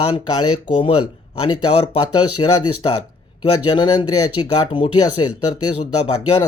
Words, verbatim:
कान काळे कोमल आणि त्यावर पातळ शिरा दिसतात किंवा जननेंद्रियाची गाठ मोठी असेल तर ते सुद्धा भाग्यवान